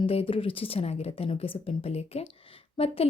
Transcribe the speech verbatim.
ಒಂದು ಇದ್ರ ರುಚಿ ಚೆನ್ನಾಗಿರುತ್ತೆ ನುಗ್ಗೆ ಸೊಪ್ಪಿನ ಪಲ್ಯಕ್ಕೆ. ಮತ್ತು